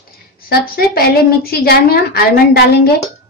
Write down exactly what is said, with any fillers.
सबसे पहले mixie jar में हम आलमंड डालेंगे।